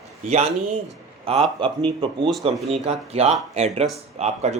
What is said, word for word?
यानी आप अपनी प्रपोज कंपनी का क्या एड्रेस, आपका जो